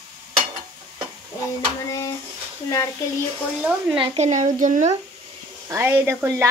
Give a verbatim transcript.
মানে নারকেল ইয়ে করলো নারকেল নাড়ুর জন্য। আর এই দেখো